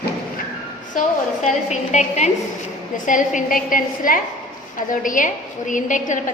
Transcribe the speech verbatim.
so ஒரு self inductance, இந்த self இண்டக்டன்ஸில் அதோடைய ஒரு இண்டக்டரை